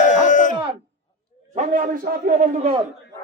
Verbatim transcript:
সংগ্রামী সাথী বন্ধুগণ,